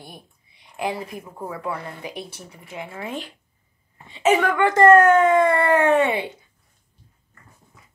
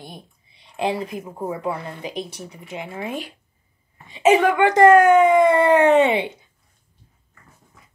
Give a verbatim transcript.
and the people who were born on the eighteenth of January. It's my birthday!